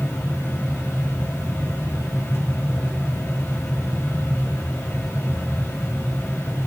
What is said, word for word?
(no speech)